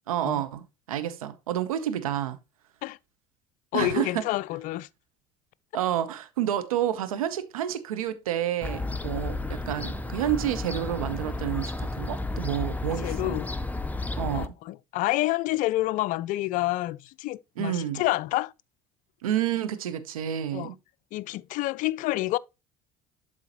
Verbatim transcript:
어, 어. 알겠어. 어, 너무 꿀팁이다. 어, 이거 괜찮았거든. 어, 그럼 너 또 가서 현식, 한식 그리울 때, 뭐, 약간 그 현지 재료로 만들었던 음식 같은 거? 또 뭐, 뭐 재료. 했어? 어, 아예 현지 재료로만 만들기가 솔직히 막 음, 쉽지가 않다? 음, 그치, 그치. 어, 이 비트 피클 이거